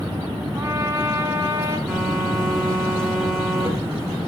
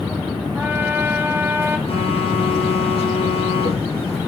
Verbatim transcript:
(no speech)